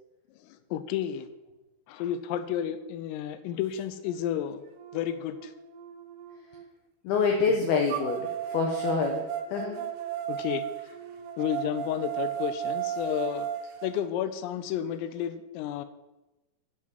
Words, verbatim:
Okay, so you thought your uh, intuitions is uh, very good. No, it is very good for sure. Okay, we will jump on the third questions. Uh, like, uh, what sounds you immediately uh,